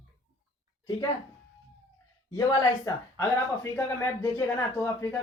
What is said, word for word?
ठीक है, ये वाला हिस्सा। अगर आप अफ्रीका का मैप देखिएगा ना तो अफ्रीका